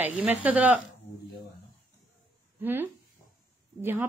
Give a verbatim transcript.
आएगी। मैं इसका जरा हम्म यहाँ